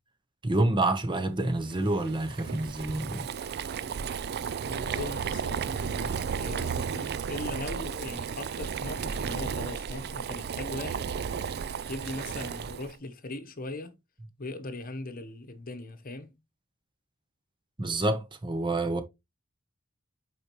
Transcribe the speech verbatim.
يوم بعشه بقى هيبدأ ينزله ولا هيخاف ينزله ولا ايه؟ اظن الا لو يعني اتحط في موقف ان هو خلاص ماتش انت محتاج واحد يدي مثلا روح للفريق شويه ويقدر يهندل ال- الدنيا، فاهم؟ بالظبط. هو هو